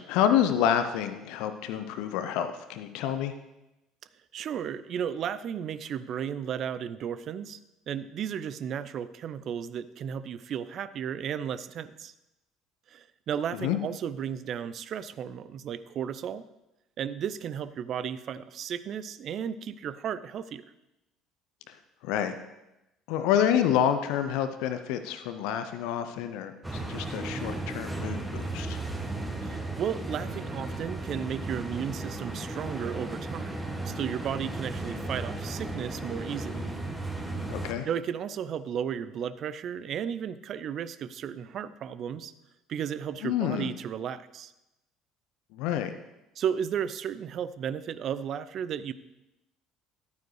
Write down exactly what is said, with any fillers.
How does laughing help to improve our health? Can you tell me? Sure, you know, laughing makes your brain let out endorphins, and these are just natural chemicals that can help you feel happier and less tense. Now, laughing Hmm. also brings down stress hormones like cortisol, and this can help your body fight off sickness and keep your heart healthier. Right. Well, are there any long-term health benefits from laughing often, or is it just a short-term mood boost? Well, laughing often can make your immune system stronger over time, so your body can actually fight off sickness more easily. Okay. Now, it can also help lower your blood pressure and even cut your risk of certain heart problems because it helps your body Hmm. to relax. Right. So, is there a certain health benefit of laughter that you